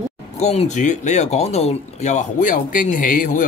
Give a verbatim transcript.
公主，你又講到又話好有驚喜，好有